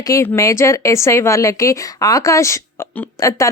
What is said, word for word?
major SI వాళ్ళకి ఆకాష్ తన